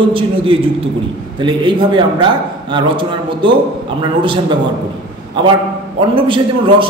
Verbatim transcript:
চিহ্ন দিয়ে যুক্ত করি। তাহলে এইভাবে আমরা রচনার মধ্যেও আমরা নোটেশন ব্যবহার করি। আবার অন্য বিষয় যেমন রস